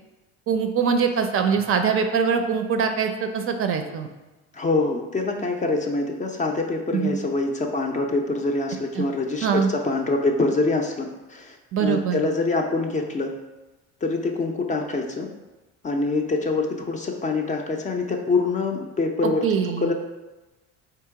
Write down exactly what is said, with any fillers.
कुंकू म्हणजे कसा? म्हणजे साध्या पेपरवर कुंकू टाकायचं कसं करायचं? हो, हो. त्याला काय करायचं माहिती आहे का? साधा पेपर हं, हं. घ्यायचा, वहीचा पांढरा पेपर जरी असला अच्छा. किंवा हां. रजिस्टरचा पांढरा पेपर जरी असला, अ, बरोबर. त्याला जरी आपण घेतलं, तरी ते कुंकू टाकायचं आणि त्याच्यावरती थोडंसं पाणी टाकायचं आणि त्या पूर्ण पेपरवरती तो ओके. कलर